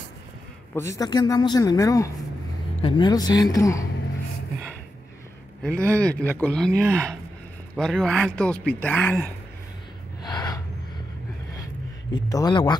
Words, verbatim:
Pues está aquí andamos en el mero, el mero centro. El de la colonia Barrio Alto, Hospital. Y toda la Huaca.